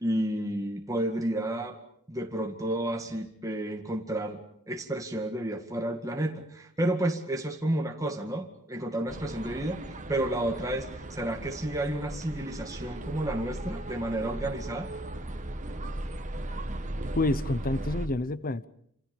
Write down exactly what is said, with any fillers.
y podría de pronto así eh, encontrar expresiones de vida fuera del planeta. Pero pues eso es como una cosa, ¿no? Encontrar una expresión de vida, pero la otra es, ¿será que sí hay una civilización como la nuestra de manera organizada? Pues con tantos millones de planetas.